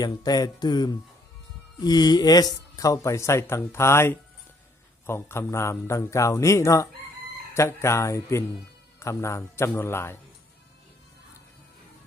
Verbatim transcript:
เพียงแต่ตื่ม อี เอส เข้าไปใส่ทางท้ายของคำนามดังกล่าวนี้เนาะจะกลายเป็นคำนามจำนวนหลาย